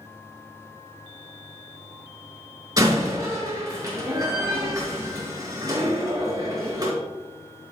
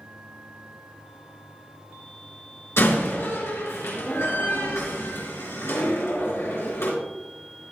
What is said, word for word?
(no speech)